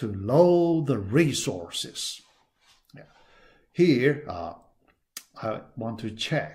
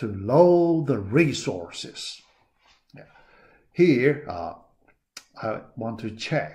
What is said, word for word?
to load the resources. Here, uh, I want to check